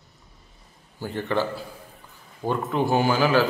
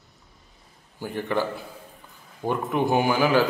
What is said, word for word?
మీకు ఇక్కడ work to home అయినా లేదా